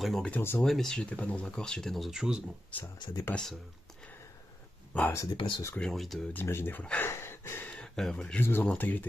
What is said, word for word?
pourrait m'embêter en disant ouais mais si j'étais pas dans un corps, si j'étais dans autre chose, bon ça, ça dépasse euh, bah, ça dépasse ce que j'ai envie d'imaginer, voilà. euh, voilà, juste besoin d'intégrité.